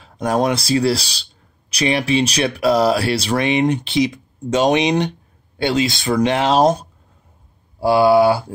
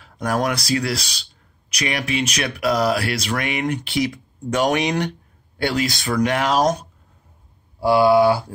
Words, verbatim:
and I want to see this championship, uh, his reign, keep going, at least for now. Uh,